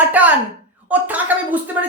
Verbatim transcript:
পাঠান ও থাক, আমি বুঝতে পেরেছি।